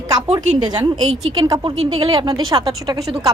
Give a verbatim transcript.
কাপড় কিনতে যান, এই চিকেন কাপড় কিনতে গেলে আপনাদের সাত আটশো টাকা শুধু